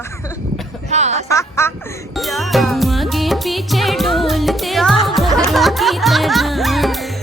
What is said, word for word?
आगे पीछे डोलते हो घरों की तरह